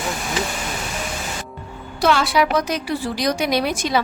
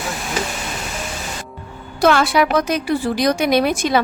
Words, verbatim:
তো আসার পথে একটু জুডিওতে নেমেছিলাম,